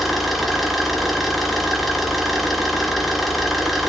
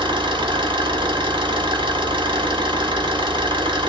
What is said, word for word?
(no speech)